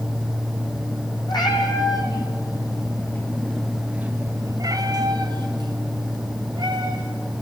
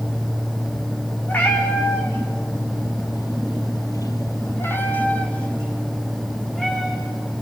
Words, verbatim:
(no speech)